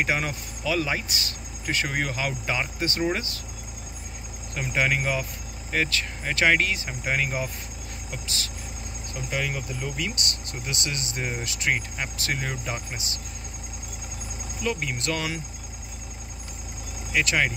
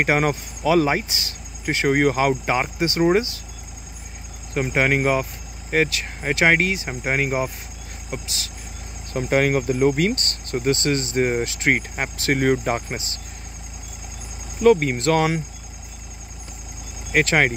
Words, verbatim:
Turn off all lights to show you how dark this road is. So I'm turning off H I Ds, I'm turning off oops so I'm turning off the low beams. So this is the street, absolute darkness. Low beams on, H I D.